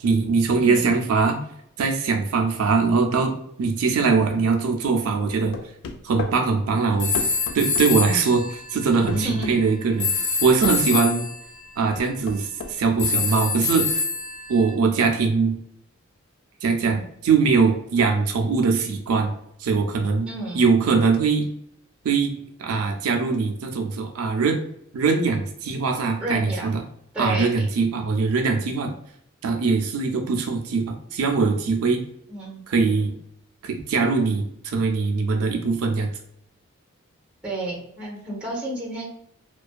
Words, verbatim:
你你从你的想法再想方法，然后到你接下来我你要做做法，我觉得很棒很棒啦！我对对我来说是真的很钦佩的一个人。我也是很喜欢啊这样子小狗小猫，可是我我家庭讲讲就没有养宠物的习惯，所以我可能嗯有可能会会啊加入你这种说啊认认养计划上，该你说认养，的啊认养对，计划，我觉得认养计划当也是一个不错的计划，希望我有机会嗯。可以可以加入你，成为你你们的一部分这样子。对，很很高兴今天